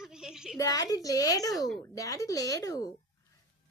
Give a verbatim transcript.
daddy లేడు daddy లేడు